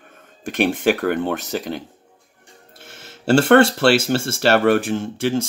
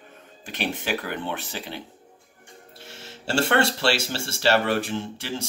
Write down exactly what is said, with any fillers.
became thicker and more sickening. In the first place, Missus Stavrogin didn't